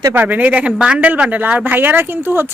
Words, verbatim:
পারবেন। এই দেখেন বান্ডেল বান্ডেল, আর ভাইয়ারা কিন্তু হচ্ছে